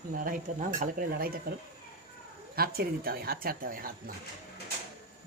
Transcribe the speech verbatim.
লড়াইটা না ভালো করে লড়াইটা করো, হাত ছেড়ে দিতে হবে, হাত ছাড়তে হবে, হাত না।